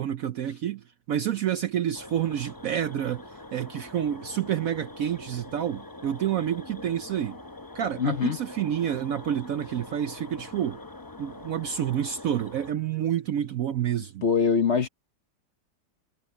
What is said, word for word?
forno que eu tenho aqui, mas se eu tivesse aqueles fornos de pedra é, que ficam super mega quentes e tal, eu tenho um amigo que tem isso aí. Cara, a Uhum. pizza fininha napolitana que ele faz fica, tipo, um um absurdo, um estouro. É, é muito, muito boa mesmo. Pô, eu imagino